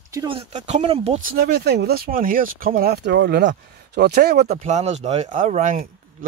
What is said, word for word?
you know, they're coming in boats and everything. Well, this one here is coming after our Luna. So I'll tell you what the plan is now. I rang